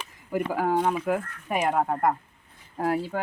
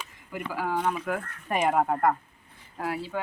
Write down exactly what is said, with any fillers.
ഒരു നമുക്ക് തയ്യാറാക്കാം കേട്ടോ. ഇനിയിപ്പോൾ